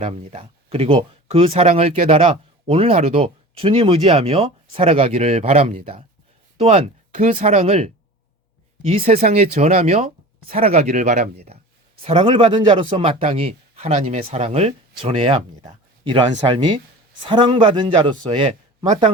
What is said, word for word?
바랍니다. 그리고 그 사랑을 깨달아 오늘 하루도 주님 의지하며 살아가기를 바랍니다. 또한 그 사랑을 이 세상에 전하며 살아가기를 바랍니다. 사랑을 받은 자로서 마땅히 하나님의 사랑을 전해야 합니다. 이러한 삶이 사랑받은 자로서의 마땅한